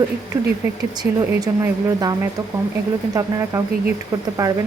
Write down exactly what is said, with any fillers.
তো একটু ডিফেক্টিভ ছিল, এই জন্য এগুলোর দাম এত কম। এগুলো কিন্তু আপনারা কাউকে গিফট করতে পারবেন।